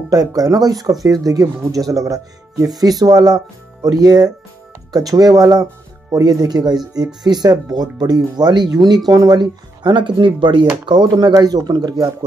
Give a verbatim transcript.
Type का है ना गाइस। इसका फेस देखिए भूत जैसा लग रहा है। ये फिश वाला और ये कछुए वाला, और ये देखिए गाइस एक फिश है बहुत बड़ी वाली यूनिकॉर्न वाली है ना, कितनी बड़ी है। कहो तो मैं गाइस ओपन करके आपको